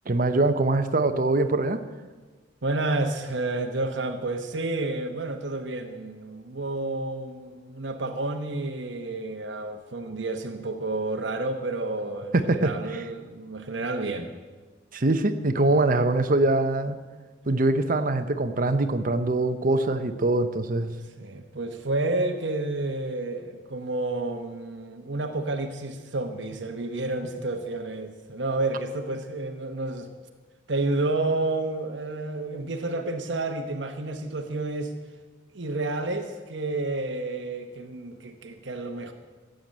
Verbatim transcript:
¿Qué más, Joan? ¿Cómo has estado? ¿Todo bien por allá? Buenas, eh, Johan. Pues sí, bueno, todo bien. Hubo un apagón y ah, fue un día así un poco raro, pero en general, en general bien. Sí, sí. ¿Y cómo manejaron eso allá? Pues yo vi que estaban la gente comprando y comprando cosas y todo, entonces... Sí, pues fue que como mm, un apocalipsis zombie, se vivieron situaciones. No, a ver, que esto pues eh, no- nos te ayudó, eh, empiezas a pensar y te imaginas situaciones irreales que, que, que, que- que a lo mejor